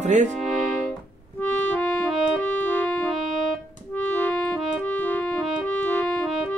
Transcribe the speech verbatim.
phrase